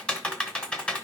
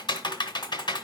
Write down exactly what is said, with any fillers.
(no speech)